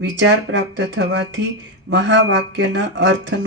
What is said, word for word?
વિચાર પ્રાપ્ત થવાથી મહાવાક્યના અર્થનો